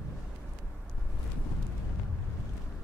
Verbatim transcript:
(no speech)